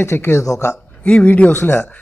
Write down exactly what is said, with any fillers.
Check ചെയ്ത് നോക്കാം. ഈ വീഡിയോസിൽ